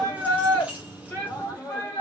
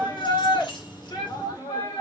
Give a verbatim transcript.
(no speech)